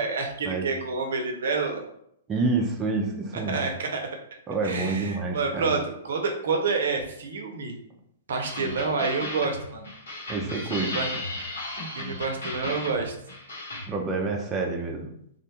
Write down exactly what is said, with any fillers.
Aquele Mas... que é com homem de libélula? Isso, isso, isso mesmo. Cara. Oh, é bom demais, mano, cara. Pronto, quando, quando é filme, pastelão, aí eu gosto, mano. Esse é curto. Filme pastelão eu gosto. O problema é série mesmo.